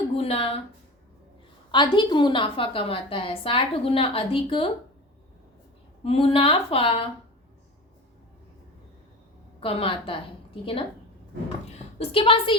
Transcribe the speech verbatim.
गुना अधिक मुनाफा कमाता है, साठ गुना अधिक मुनाफा कमाता है। ठीक है ना। उसके बाद से